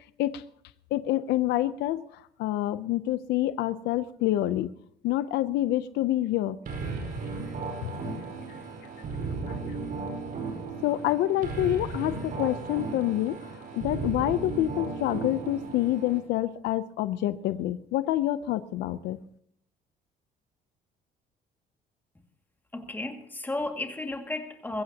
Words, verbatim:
It it, it invites us uh, to see ourselves clearly, not as we wish to be here. So I would like to, you know, ask a question from you, that why do people struggle to see themselves as objectively? What are your thoughts about it? Okay, so if we look at uh,